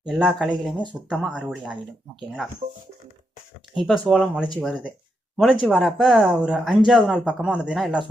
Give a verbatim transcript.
எல்லா களைகளையுமே சுத்தமாக அறுவடை ஆகிடும். ஓகேங்களா. இப்போ சோளம் முளைச்சி வருது. முளைச்சி வரப்போ ஒரு அஞ்சாவது நாள் பக்கமாக வந்து பார்த்தீங்கன்னா எல்லா